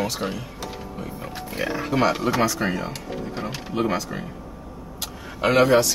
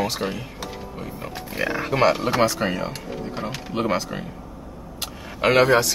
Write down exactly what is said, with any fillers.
On screen. Wait, no. Yeah. Look at my look at my screen, y'all. Look at my screen. I don't know if y'all see